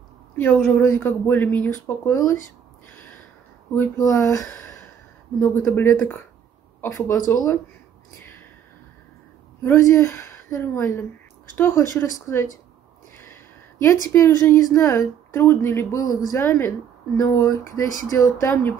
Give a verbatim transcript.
Я уже вроде как более-менее успокоилась. Выпила много таблеток афобазола. Вроде нормально. Что я хочу рассказать? Я теперь уже не знаю, трудный ли был экзамен, но когда я сидела там, мне